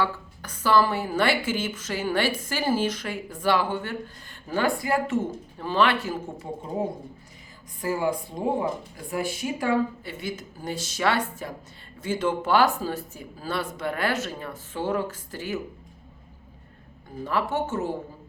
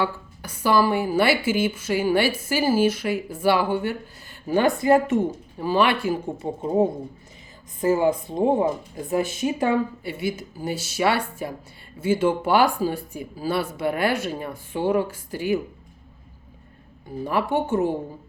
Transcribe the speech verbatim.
самий найкріпший, найсильніший заговір на святу матінку покрову. Сила слова – защита від нещастя, від опасності на збереження сорок стріл. На покрову.